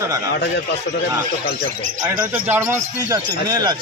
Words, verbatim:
টাকা আট হাজার পাঁচশো টাকা মাত্র কালচার বল। আর এটা হচ্ছে জার্মান স্পিচ আছে, মেল আছে।